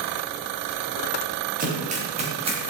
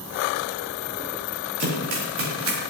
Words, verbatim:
(no speech)